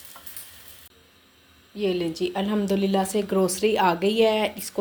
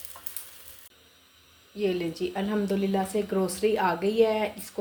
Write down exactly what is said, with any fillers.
ये लें जी, अल्हम्दुलिल्लाह से ग्रोसरी आ गई है। इसको